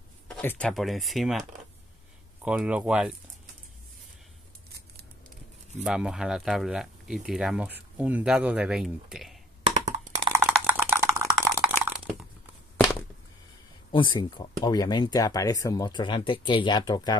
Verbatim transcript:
está por encima, con lo cual vamos a la tabla y tiramos un dado de veinte. Un cinco. Obviamente aparece un monstruo errante que ya tocaba.